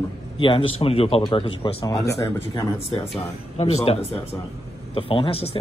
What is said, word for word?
Yeah, I'm just coming to do a public records request. I, I understand, to... but your camera has to stay outside. I'm the just phone has to stay outside. The phone has to stay